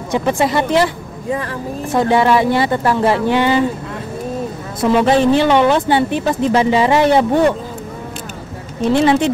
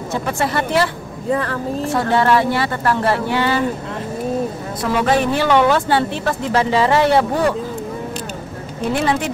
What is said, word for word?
Cepat sehat ya. Ya, amin. Saudaranya, amin. Tetangganya. Amin. Amin. Amin. Semoga ini lolos nanti pas di bandara ya, Bu. Ya, ya. Ini nanti